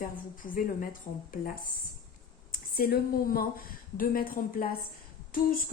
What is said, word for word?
ben, vous pouvez le mettre en place. C'est le moment de mettre en place tout ce que